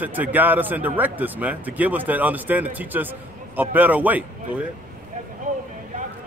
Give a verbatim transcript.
to, to guide us and direct us, man, to give us that understanding, teach us a better way. Go ahead.